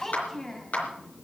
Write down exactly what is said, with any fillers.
Enter.